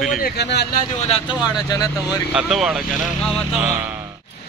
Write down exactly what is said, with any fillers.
ولې کنه الله دې ولا ته واړه جنت ورګي اته واړه کنه ها ته